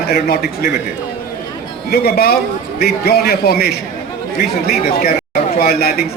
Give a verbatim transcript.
Aeronautics Limited. Look above the Dornier Formation. Recently, this carried out trial landings